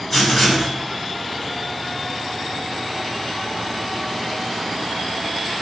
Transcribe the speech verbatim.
(no speech)